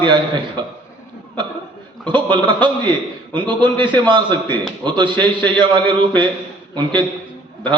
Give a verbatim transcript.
आ जाएगा। वो बलराम जी, उनको कौन कैसे मार सकते हैं? वो तो शेष शैया वाले रूप है, उनके